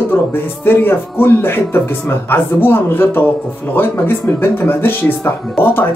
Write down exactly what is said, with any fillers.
تضرب بهستيريا في كل حته في جسمها، عذبوها من غير توقف لغايه ما جسم البنت ما قدرش يستحمل، وقطعت